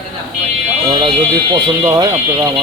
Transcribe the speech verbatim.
ওরা যদি পছন্দ হয় আপনারা